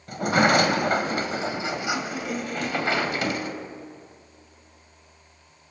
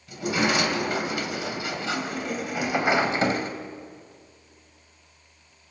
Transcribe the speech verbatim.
(no speech)